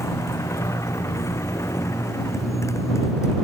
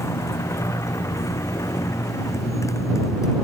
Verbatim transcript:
(no speech)